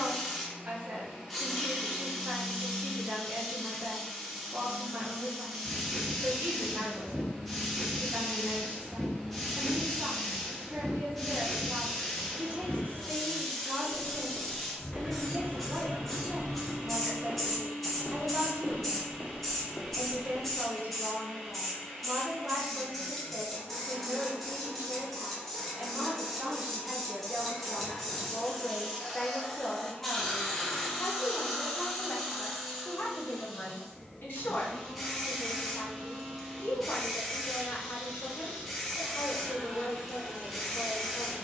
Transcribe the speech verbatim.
I said, sincerely, please sign this receipt without entering my bank or in my own website. But he denied all that. He finally let it slide. And then he stopped, staring dead stare at the clock. He changed his statement, nodded his head, and then begged me, what if he said? Martha said quickly, what about you? And the dance started to draw on the wall. Martha flashed what he had said as he came nearer to pushing Claire's hat, and Martha's astonishing headgear, velvet frock, gold braid, bag of silk, and carabiner. Like he wasn't, like the rest of us, who had to think of money. In short, he finished decisively, you wondered that people are not happy children. But Violet threw the words hastily at the Claire in front of her.